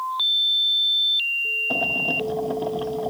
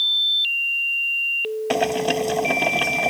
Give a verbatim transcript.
(no speech)